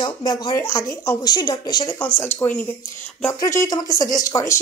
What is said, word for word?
ব্যবহারের আগে অবশ্যই ডক্টরের সাথে কনসাল্ট করে নিবে। ডক্টর যদি তোমাকে সাজেস্ট করে